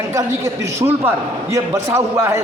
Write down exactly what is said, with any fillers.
शंकर जी के त्रिशूल पर ये बसा हुआ है